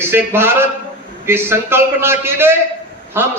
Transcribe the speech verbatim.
विकसित भारत की संकल्पना के लिए हम